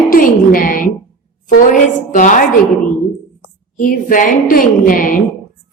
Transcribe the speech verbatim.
to England for his bar degree. He went to England